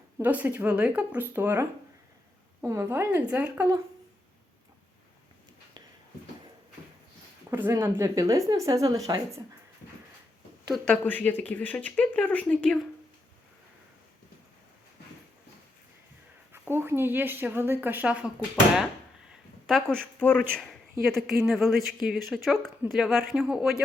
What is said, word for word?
Досить велика, простора. Умивальник, дзеркало. Корзина для білизни, все залишається. Тут також є такі вішачки для рушників. В кухні є ще велика шафа-купе. Також поруч є такий невеличкий вішачок для верхнього одягу.